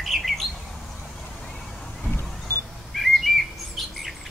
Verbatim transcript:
(no speech)